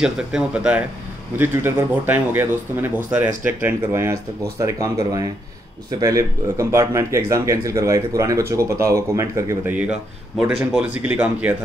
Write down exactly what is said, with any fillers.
चल सकते हैं वो पता है मुझे। ट्विटर पर बहुत टाइम हो गया दोस्तों, मैंने बहुत सारे हैशटैग ट्रेंड करवाए हैं आज तक, बहुत सारे काम करवाए हैं। उससे पहले कंपार्टमेंट के एग्जाम कैंसिल करवाए थे, पुराने बच्चों को पता होगा, कमेंट करके बताइएगा। मॉडरेशन पॉलिसी के लिए काम किया था।